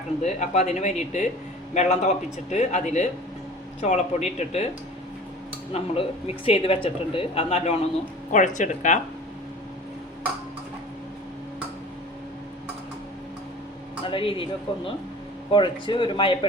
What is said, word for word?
അപ്പോൾ അതിന് വേണ്ടിയിട്ട് വെള്ളം തിളപ്പിച്ചിട്ട് അതിൽ ചോളപ്പൊടി ഇട്ടിട്ട് നമ്മൾ മിക്സ് ചെയ്ത് വെച്ചിട്ടുണ്ട്. അത് നല്ലോണം ഒന്ന് കുഴച്ചെടുക്കാം. നല്ല രീതിയിലൊക്കെ ഒന്ന് കുഴച്ച് ഒരു മയപ്പെടുത്തി